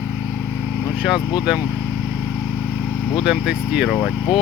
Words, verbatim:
Ну, зараз будемо будем тестувати. По